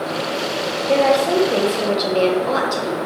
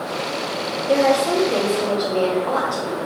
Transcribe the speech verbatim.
There are some things for which a man ought to be